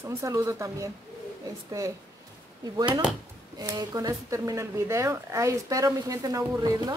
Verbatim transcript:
Un saludo también. Este, y bueno, eh, con esto termino el video. Ay, espero mi gente no aburrirlo.